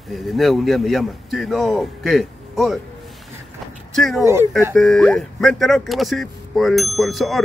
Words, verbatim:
Eh, de nuevo un día me llama, Chino, ¿qué? Oye, Chino, este, me enteró que vas a ir por el, por el sol.